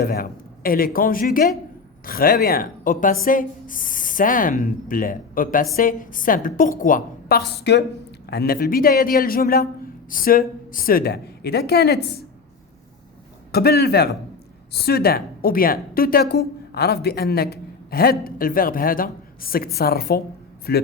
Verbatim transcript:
le verbe. Elle est conjuguée? Très bien. Au passé simple. Au passé simple. Pourquoi? Parce que عندنا في البداية ديال الجملة ce, soudain. إذا كانت قبل الفيرب soudain ou bien tout à coup عرف بأنك هاد الفيرب هذا خصك تصرفه